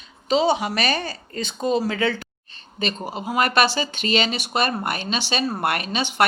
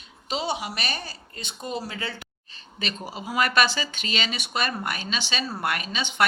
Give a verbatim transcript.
तो हमें इसको मिडल, देखो अब हमारे पास है three N square minus N minus five